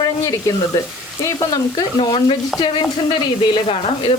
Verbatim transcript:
കുഴഞ്ഞിരിക്കുന്നത്. ഇനിയിപ്പോൾ നമുക്ക് നോൺ വെജിറ്റേറിയൻസിൻ്റെ രീതിയിൽ കാണാം. ഇത്